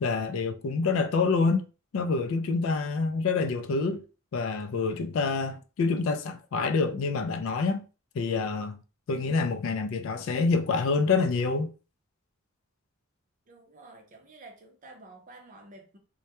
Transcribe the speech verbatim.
là điều cũng rất là tốt luôn. Nó vừa giúp chúng ta rất là nhiều thứ và vừa chúng ta giúp chúng ta sảng khoái được như mà bạn nói á, thì ờ, tôi nghĩ là một ngày làm việc đó sẽ hiệu quả hơn rất là nhiều. Đúng rồi, giống như là chúng ta bỏ qua mọi mệt